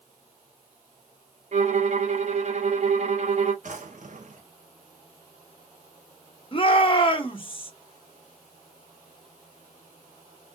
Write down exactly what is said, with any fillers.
Loose!